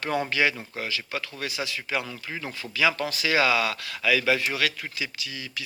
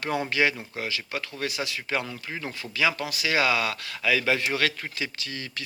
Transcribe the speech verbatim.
peu en biais, donc euh, j'ai pas trouvé ça super non plus. Donc faut bien penser à, à ébavurer tous tes petits